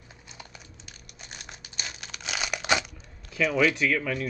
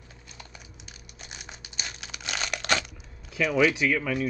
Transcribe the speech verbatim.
Can't wait to get my new